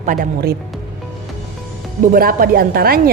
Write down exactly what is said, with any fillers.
pada murid. Beberapa di antaranya